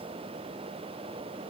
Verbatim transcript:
(no speech)